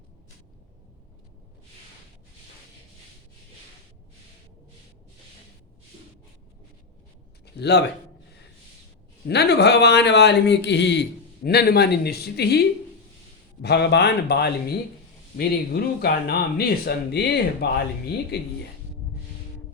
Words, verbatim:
Love ननु भगवान वाल्मीकि ही none मन निश्चित ही। भगवान वाल्मीकि, मेरे गुरु का नाम निसंदेह वाल्मीकि जी है।